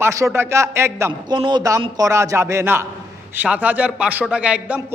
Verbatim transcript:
পাঁচশো টাকা একদম, কোনো দাম করা যাবে না। সাত হাজার পাঁচশো টাকা একদম।